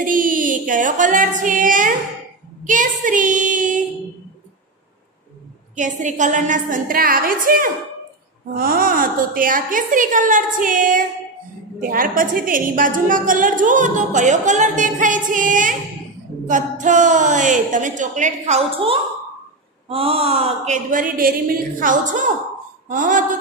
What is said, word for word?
કેસરી કયો કલર છે? કેસરી. કેસરી કલરના સંતરા આવે છે? હા, તો તે આ કેસરી કલર છે. ત્યાર પછી તેની બાજુમાં કલર જુઓ તો કયો કલર દેખાય છે? કથ્થઈ. તમે ચોકલેટ ખાવ છો? હા, કેડબરી ડેરી મિલ્ક ખાવ છો? હા, તો